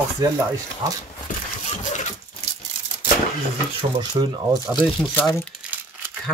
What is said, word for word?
auch sehr leicht ab. Diese sieht schon mal schön aus, aber ich muss sagen,